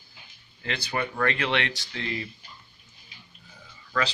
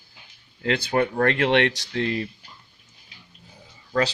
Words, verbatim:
It's what regulates the